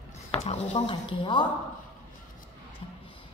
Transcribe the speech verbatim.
자, 오 번 갈게요.